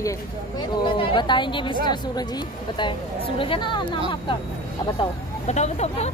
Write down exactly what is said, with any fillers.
तो बताएंगे मिस्टर सूरज जी, बताएं। सूरज है ना नाम आपका? अब बताओ बताओ बताओ, बताओ।